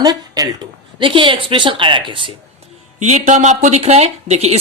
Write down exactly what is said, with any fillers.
L two. देखिए expression आया कैसे, ये टर्म आपको दिख रहा है, देखिए